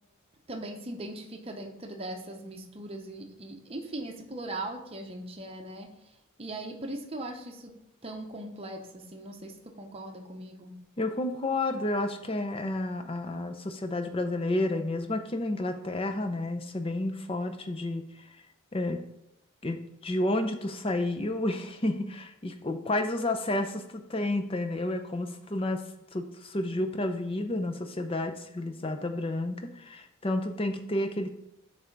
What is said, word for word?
também se identifica dentro dessas misturas e, e, enfim, esse plural que a gente é, né? E aí, por isso que eu acho isso tão complexo, assim, não sei se tu concorda comigo. Eu concordo, eu acho que é, é a, a sociedade brasileira, e mesmo aqui na Inglaterra, né, isso é bem forte de, é, de onde tu saiu e, e quais os acessos tu tem, entendeu? É como se tu, nas, tu, tu surgiu para a vida na sociedade civilizada branca, então tu tem que ter aquele